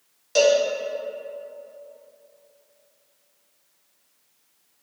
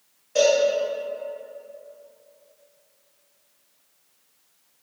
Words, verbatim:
(no speech)